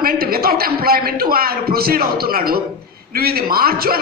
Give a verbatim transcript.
Without employment ఆయన proceed అవుతున్నాడు. నువ్వు ఇది మార్చు